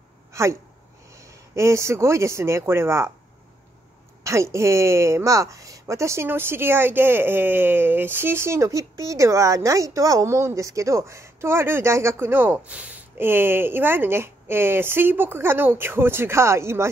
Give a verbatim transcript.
はい。えー、すごいですね、これは。はい。えー、まあ、私の知り合いで、えー、シーシー のピッピーではないとは思うんですけど、とある大学の、えー、いわゆるね、えー、水墨画の教授がいま